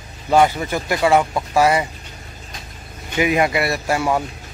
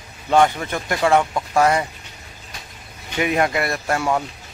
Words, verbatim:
Last में चौथे कड़ा पकता है, फिर यहाँ करा जाता है माल।